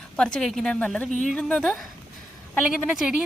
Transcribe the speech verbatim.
പറിച്ച് കഴിക്കുന്നതാണ് നല്ലത്. വീഴുന്നത് അല്ലെങ്കിൽ തന്നെ ചെടി